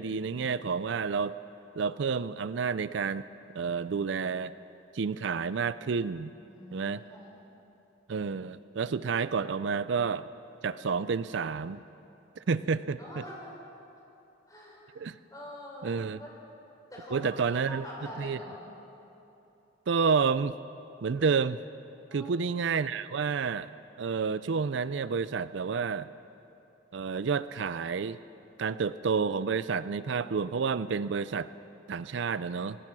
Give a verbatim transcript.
ดีในแง่ของว่าเราเราเพิ่มอำนาจในการดูแลทีมขายมากขึ้นใช่ไหมเออแล้วสุดท้ายก่อนออกมาก็จากสองเป็นสามเออโอ้แต่ตอนนั้นเครียดก็เหมือนเดิมคือพูดง่ายๆนะว่าเออช่วงนั้นเนี่ยบริษัทแบบว่าเออยอดขายการเติบโตของบริษัทในภาพรวมเพราะว่ามันเป็นบริษัทต่างชาติอะเนาะ